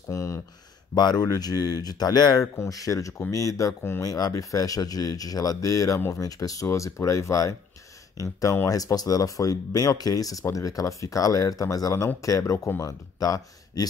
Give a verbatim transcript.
com barulho de, de talher, com cheiro de comida, com abre e fecha de, de geladeira, movimento de pessoas e por aí vai. Então a resposta dela foi bem ok, vocês podem ver que ela fica alerta, mas ela não quebra o comando, tá? Isso